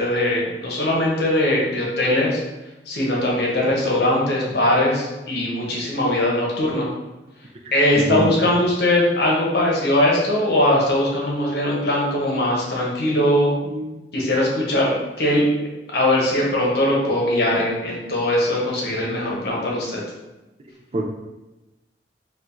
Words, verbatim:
de, no solamente de, de hoteles, sino también de restaurantes, bares y muchísima vida nocturna. Eh, ¿Está buscando usted algo parecido a esto o está buscando más bien un plan como más tranquilo? Quisiera escuchar que, a ver si de pronto lo puedo guiar en, en todo eso de conseguir el mejor plan para usted. Pues